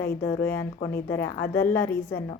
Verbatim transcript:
ಇದ್ದವರು ಅಂದ್ಕೊಂಡಿದ್ದಾರೆ, ಅದೆಲ್ಲ ರೀಸನ್ನು.